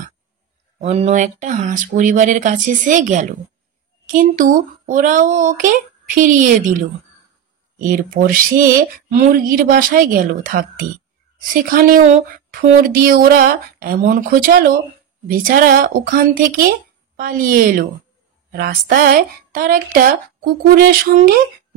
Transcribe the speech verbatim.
অন্য একটা হাঁস পরিবারের কাছে সে গেল, কিন্তু ওরাও ওকে ফিরিয়ে দিল। এরপর সে মুরগির বাসায় গেল থাকতে। সেখানেও ঠোঁট দিয়ে ওরা এমন খোঁচালো, বেচারা ওখান থেকে পালিয়ে এলো। রাস্তায় তার একটা কুকুরের সঙ্গে